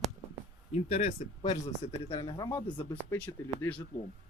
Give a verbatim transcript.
інтереси, перш за все, територіальної громади забезпечити людей житлом.